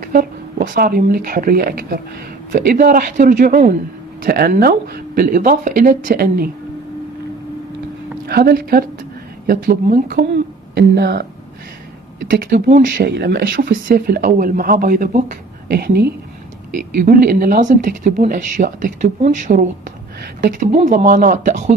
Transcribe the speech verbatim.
أكثر وصار يملك حرية أكثر. فإذا راح ترجعون تأنوا بالإضافة إلى التأني، هذا الكرت يطلب منكم أن تكتبون شيء. لما أشوف السيف الأول مع باي ذا بوك هني يقول لي إن لازم تكتبون أشياء، تكتبون شروط، تكتبون ضمانات، تأخذون